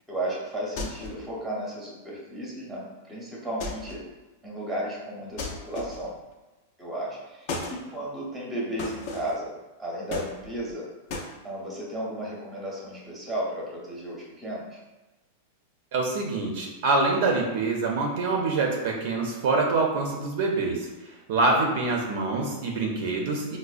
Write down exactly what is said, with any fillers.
Eu acho que faz sentido focar nessas superfícies, né? Principalmente em lugares com muita circulação, eu acho. E quando tem bebês em casa, além da limpeza, ah, você tem alguma recomendação especial para proteger os pequenos? É o seguinte, além da limpeza, mantenha objetos pequenos fora do alcance dos bebês. Lave bem as mãos e brinquedos e